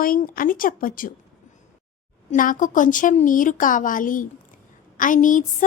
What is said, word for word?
అని చెప్పొచ్చు. నాకు కొంచెం నీరు కావాలి. I need